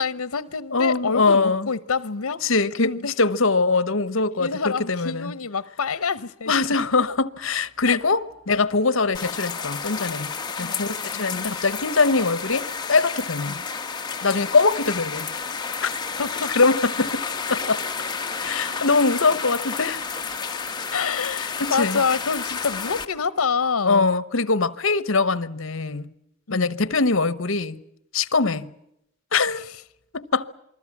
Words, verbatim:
있는 상태인데 어, 얼굴 어. 웃고 있다 분명? 그치. 그, 진짜 근데 무서워. 어, 너무 무서울 것 이 같아. 그렇게 사람 되면은. 귀눈이 막 빨간색. 맞아. 그리고 내가 보고서를 제출했어. 좀 전에. 보고서 제출했는데 갑자기 팀장님 얼굴이 빨갛게 변해. 나중에 꺼먹기도 변해. 그러면 너무 무서울 것 같은데? 그치? 맞아. 그럼 진짜 무섭긴 하다. 어, 그리고 막 회의 들어갔는데, 만약에 음. 대표님 얼굴이 시꺼매.